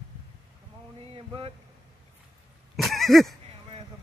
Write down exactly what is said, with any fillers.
Come on in, bud.